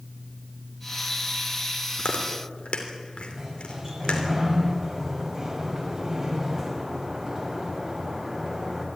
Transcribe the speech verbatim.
(no speech)